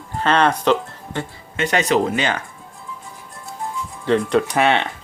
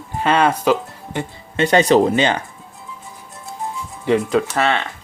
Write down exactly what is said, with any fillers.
ห้าไม่ใช่ศูนย์เนี่ยหนึ่งจุดห้า